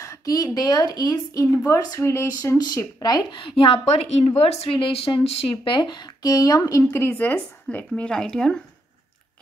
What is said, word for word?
कि there is inverse relationship, right. यहाँ पर इनवर्स रिलेशनशिप है, के M increases, let me right here,